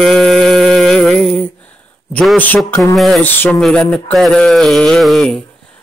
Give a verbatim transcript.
जो सुख में सुमिरन करे